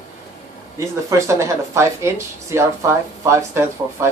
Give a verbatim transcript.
This is the first time I had a five inch C R five. five stands for five